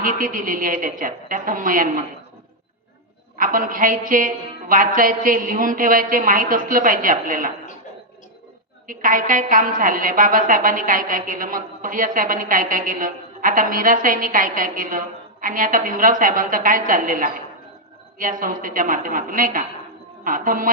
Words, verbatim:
माहिती दिलेली आहे त्याच्यात, त्या धम्मयांमध्ये. आपण घ्यायचे, वाचायचे, लिहून ठेवायचे, माहित असलं पाहिजे आपल्याला की काय काय काम झालेलं आहे, बाबासाहेबांनी काय काय केलं, मग भैयासाहेबांनी काय काय केलं, आता मीरासाहेबांनी काय काय केलं, आणि आता भीमराव साहेबांचं काय चाललेलं आहे या संस्थेच्या माध्यमातून, नाही का. हा, धम्म